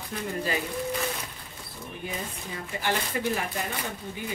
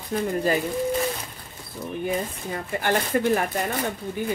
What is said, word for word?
इसमें मिल जाएगी। तो यस यहाँ पे अलग से बिल आता है ना, मैं भूल ही गई।